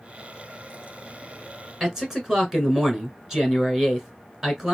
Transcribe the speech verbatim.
At six o'clock in the morning, January eighth, I climbed